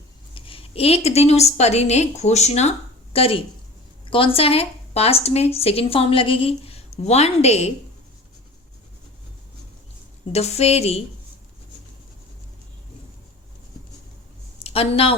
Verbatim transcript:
एक दिन उस परी ने घोषणा करी, कौन सा है, पास्ट में सेकंड फॉर्म लगेगी। One day the fairy announce